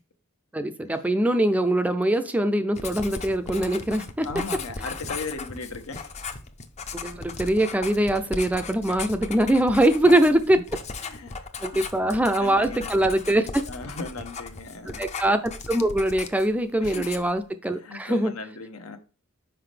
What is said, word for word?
சரி, சரி. அப்ப இன்னும் நீங்க உங்களோட முயற்சி வந்து இன்னும் தொடர்ந்துட்டே இருக்கும்னு நெனைக்கிறேன். ஆமாங்க. அடுத்த கவிதை ரெடி பண்ணிட்டு இருக்கேன். நீங்க ஒரு பெரிய கவிதை ஆசிரியரா கூட மாறுறதுக்கு நெறைய வாய்ப்புகள் இருக்கு. கண்டிப்பா. வாழ்த்துக்கள் அதுக்கு. ஆ நன்றிங்க. உங்களுடைய காதலுக்கும், உங்களுடைய கவிதைக்கும் என்னுடைய வாழ்த்துக்கள். ரொம்ப நன்றிங்க.